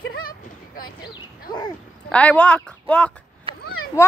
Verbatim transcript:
It happens. You're going to? No? All right, walk, walk. Come on. Walk.